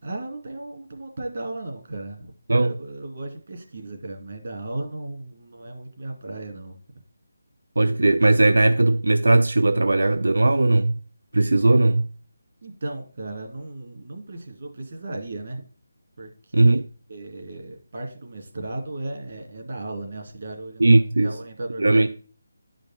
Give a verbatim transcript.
Ah, eu não tenho muita vontade de dar aula não, cara. Não, Eu, eu gosto de pesquisa, cara, mas dar aula não, não é muito minha praia, não. pode crer. Mas aí na época do mestrado você chegou a trabalhar dando aula ou não? Precisou ou não? Então, cara, não, não precisou, precisaria, né? Porque Uhum. é, parte do mestrado é, é, é da aula, né? Auxiliar, orienta- Isso, é isso. orientador da aula. Geralmente.